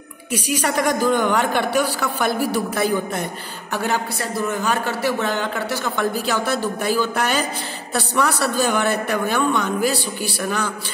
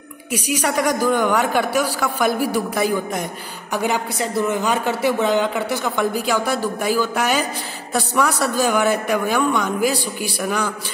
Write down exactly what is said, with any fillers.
किसी के साथ अगर दुर्व्यवहार करते हो तो उसका फल भी दुखदायी होता है। अगर आप किसी साथ दुर्व्यवहार करते हो, बुरा व्यवहार करते हो, उसका फल भी क्या होता है? दुखदायी होता है। तस्मात् सद्व्यवहाराय मानवे सुखी सना।